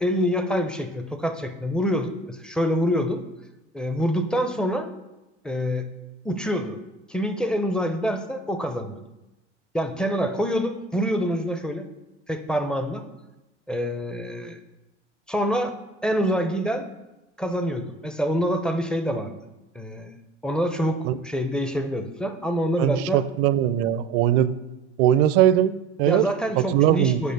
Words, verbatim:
elini yatay bir şekilde, tokat şeklinde vuruyordu. Mesela şöyle vuruyordu. E, vurduktan sonra e, uçuyordu. Kiminki en uzağa giderse o kazanıyordu. Yani kenara koyuyordun, vuruyordun ucuna şöyle tek parmağınla. E, sonra en uzağa giden kazanıyordu. Mesela onda da tabii şey de vardı. E, onda da çubuk şey değişebiliyordu falan. Ama onda ben biraz hiç da... hatırlamıyorum ya. Oyna, oynasaydım. Ya zaten çok değişik oyun.